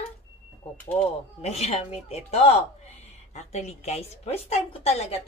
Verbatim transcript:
kuko na gamit ito. Actually guys, first time ko talaga